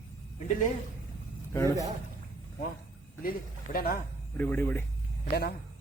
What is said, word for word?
ಬಡಿ ಬಡಿ ಬಡಿ ಬಡಿ